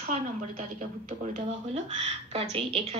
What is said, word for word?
ছয় নম্বরে তালিকাভুক্ত করে দেওয়া হলো। কাজেই এখানে